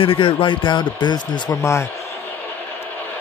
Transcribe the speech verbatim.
I'm gonna get right down to business with my